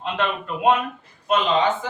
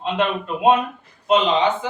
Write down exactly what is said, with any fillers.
on the one plus